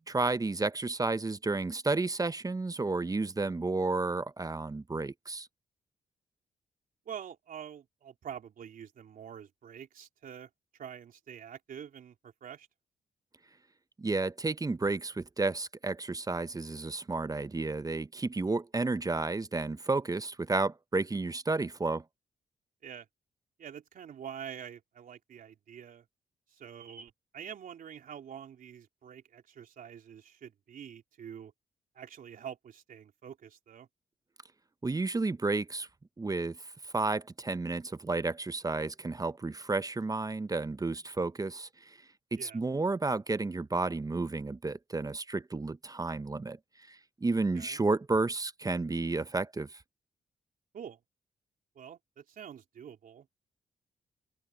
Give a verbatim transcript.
Try these exercises during study sessions or use them more on breaks. Well, I'll I'll probably use them more as breaks to try and stay active and refreshed. Yeah, taking breaks with desk exercises is a smart idea. They keep you or- energized and focused without breaking your study flow. Yeah. Yeah, that's kind of why I I like the idea. So, I am wondering how long these break exercises should be to actually help with staying focused though. Well, usually breaks with five to ten minutes of light exercise can help refresh your mind and boost focus. It's Yeah. more about getting your body moving a bit than a strict li- time limit. Even Okay. short bursts can be effective. Cool. Well, that sounds doable.